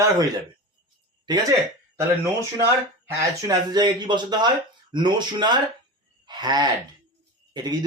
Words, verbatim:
হয়ে যাবে। ঠিক আছে, তাহলে no sooner had soon as এর জায়গায় কি বসাতে হয়? No sooner had. এটা কি